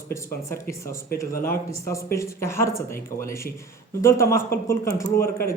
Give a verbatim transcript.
سپیچ سپانسر کړي، ستاسو پیج غلا کړي، ستاسو پیج کې هر څه دی کولی شي. نو دلته ما خپل فل کنټرول ورکړی.